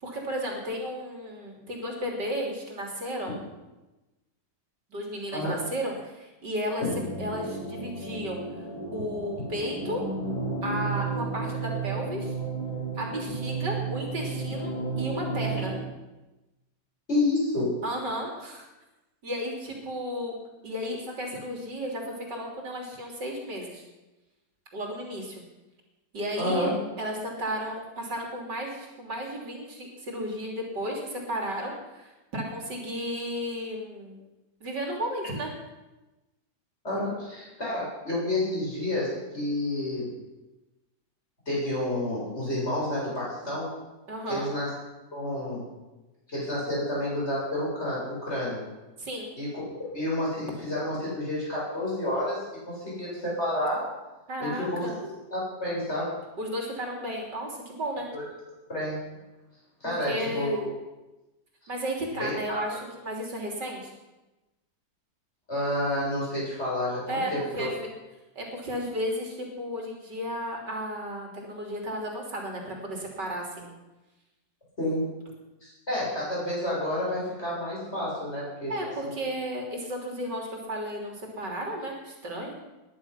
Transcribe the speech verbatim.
Porque, por exemplo, tem um, tem dois bebês que nasceram, duas meninas Aham. nasceram, e elas, se- elas dividiam o peito, a, uma parte da pelvis, a bexiga, o intestino e uma perna. Que isso? Aham. E aí, tipo, e aí, só que a cirurgia já foi feita logo quando elas tinham seis meses, logo no início. E aí, Aham. elas tentaram, passaram por mais, por mais de vinte cirurgias depois que separaram, pra conseguir viver normalmente, né? Aham. Cara, eu vi esses dias que teve um- uns irmãos, né, do Paquistão, que eles Aham. nasceram, que eles nasceram também grudados pelo cân- o crânio. Sim. E, co- e uma, ci- fizeram uma cirurgia de quatorze horas e conseguiram separar e ficou Caraca. funcionando bem, sabe? Os dois ficaram bem. Nossa, que bom, né? Bem. Cara, é tipo, Porque. Mas aí que tá, bem né? Eu acho que. Mas isso é recente? Ah, não sei te falar, já tem um É, tempo porque que eu. às ve- é porque às vezes, tipo, hoje em dia a tecnologia tá mais avançada, né? Pra poder separar, assim. Sim. É, cada vez agora vai ficar mais fácil, né? Porque É, porque esses outros irmãos que eu falei não separaram, né? Estranho.